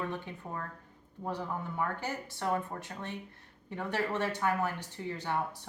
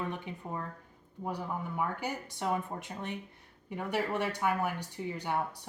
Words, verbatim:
we're looking for wasn't on the market. So unfortunately, you know, their, well, their timeline is two years out. So